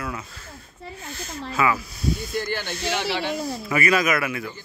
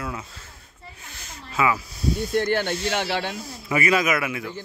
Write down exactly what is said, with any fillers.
हाँ this area Nagina garden Nagina garden ಇದು